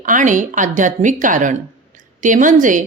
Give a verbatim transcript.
आणि आध्यात्मिक कारण ते म्हणजे